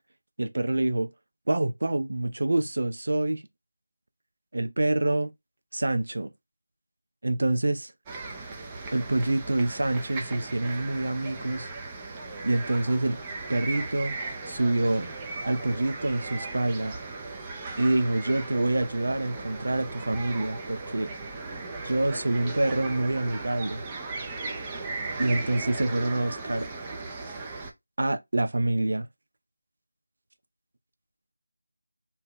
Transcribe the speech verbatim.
Y el perro le dijo, wow, wow, mucho gusto, soy el perro Sancho. Entonces el pollito y Sancho se hicieron muy amigos y entonces el perrito subió al pollito en su espalda y dijo, yo te voy a ayudar a encontrar a tu familia porque yo soy un perro muy amigable. Y entonces se fueron a buscar a la familia.